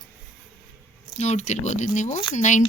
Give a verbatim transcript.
ನೋಡ್ತಿರ್ಬೋದು ನೀವು ನೈನ್